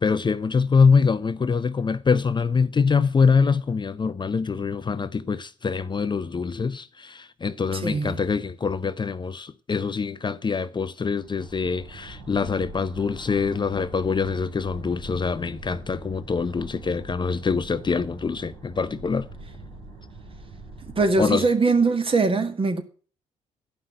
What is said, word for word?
Pero sí hay muchas cosas muy, digamos, muy curiosas de comer. Personalmente, ya fuera de las comidas normales, yo soy un fanático extremo de los dulces. Entonces me Sí. encanta que aquí en Colombia tenemos, eso sí, en cantidad de postres, desde las arepas dulces, las arepas boyacenses que son dulces. O sea, me encanta como todo el dulce que hay acá. No sé si te gusta a ti algún dulce en particular. Pues yo O sí no. soy bien dulcera, me